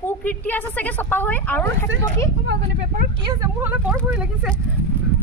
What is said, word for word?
কুকীৰ্তি আছে চাগে ছপা হৈ আৰু থাকিব কি পেপাৰত কি আছে মোৰ হলে বৰ ভয় লাগিছে